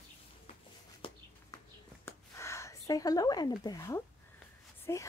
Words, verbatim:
Say hello, Annabelle. Say